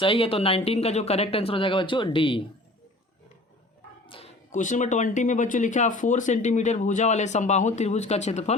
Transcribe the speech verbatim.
सही है। तो नाइनटीन का जो करेक्ट आंसर हो जाएगा बच्चों डी। क्वेश्चन नंबर ट्वेंटी में बच्चों लिखा है फोर सेंटीमीटर भुजा वाले समबाहु त्रिभुज का क्षेत्रफल